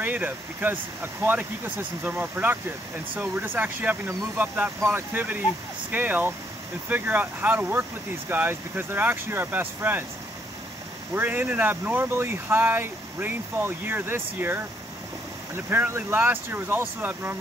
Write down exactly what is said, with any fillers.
creative because aquatic ecosystems are more productive, and so we're just actually having to move up that productivity scale and figure out how to work with these guys because they're actually our best friends. We're in an abnormally high rainfall year this year, and apparently last year was also abnormal.